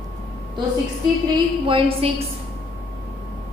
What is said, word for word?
तो sixty three point six